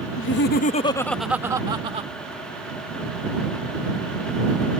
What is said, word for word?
(no speech)